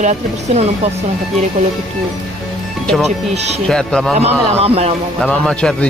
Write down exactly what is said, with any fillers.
Le altre persone non possono capire quello che tu percepisci. Certo, la mamma, la mamma è la mamma. La mamma certo